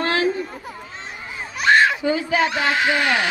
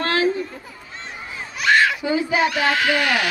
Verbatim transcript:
Who's that back there?